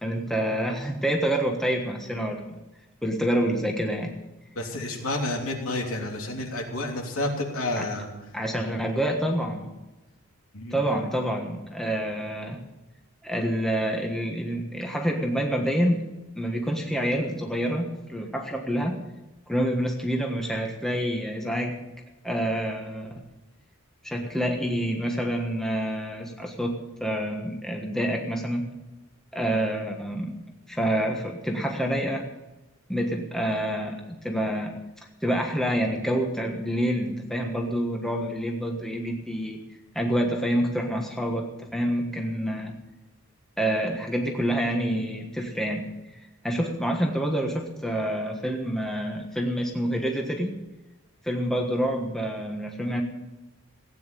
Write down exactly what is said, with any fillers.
طب انت انت ايه تجاربك طيب مع السينما وال- والتجارب اللي زي كده يعني؟ بس اشمعنى ميد نايت؟ يعني علشان الاجواء نفسها بتبقى. ع- عشان الاجواء طبعا. طبعا مم. طبعا آه ال- ال- ال- حفلة المايد مبدئيا ما بيكونش فيه عيال صغيرة في الحفلة كلها، كلهم بيبقوا ناس كبيرة، مش هتلاقي إزعاج. آه مش هتلاقي مثلا آه، أصوات آه، بتضايقك مثلا. آه، ف- فبتبقى حفلة رايقة. بتبقى بتبقى بتبقى أحلى يعني. الجو بتاع بالليل أنت فاهم، برضو الرعب بالليل برضو إيه بيدي أجواء. أنت فاهم، ممكن تروح مع أصحابك. أنت فاهم، ممكن آه، الحاجات دي كلها يعني بتفرق يعني. أنا شفت، معرفش أنت برضه لو شفت آه، فيلم آه، فيلم اسمه هيريديتري، فيلم برضه رعب آه، من الأفلام يعني.